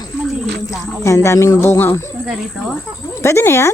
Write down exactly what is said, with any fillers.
Ayan, daming bunga. Oh. Ganito? Pwede na yan?